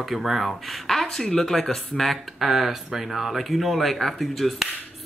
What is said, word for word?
fucking round. I actually look like a smacked ass right now. Like, you know, like after you just